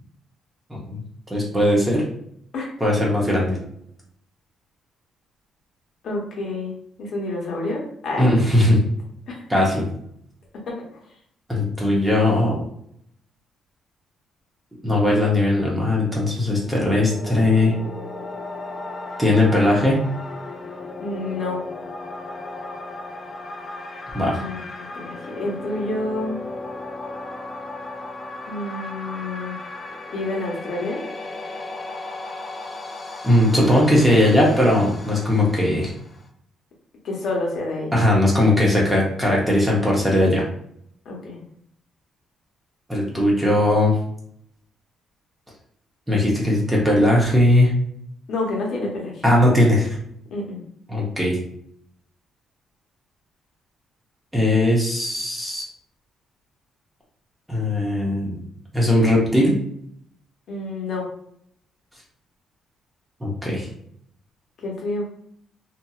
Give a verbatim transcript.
Ujú. Entonces puede ser, puede ser más grande. Ok, ¿es un dinosaurio? Ah, Casi. El tuyo no vuela a nivel normal, entonces es terrestre. ¿Tiene pelaje? no. Va. Mm, pelaje. El tuyo mm, vive en Australia. Mm, supongo que sí hay allá, pero no es como que. Que solo sea de ahí. Ajá, no es como que se ca- caracterizan por ser de allá. Ok. El tuyo, me dijiste que sí tiene pelaje. No, que no tiene pelaje. Ah, no tiene. Mm, mm. Ok. Es. eh, es un reptil. Mm, no, Ok. que el tuyo